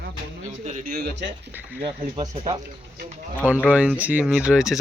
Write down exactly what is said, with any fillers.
Ready হয়ে গেছে পনেরো ইঞ্চি মিড রয়েছে।